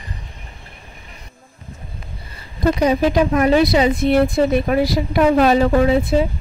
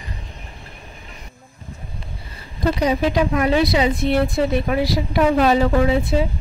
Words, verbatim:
তো ক্যাফেটা ভালোই সাজিয়েছে, ডেকোরেশনটাও ভালো করেছে।